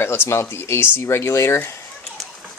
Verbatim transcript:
Alright, let's mount the A C regulator.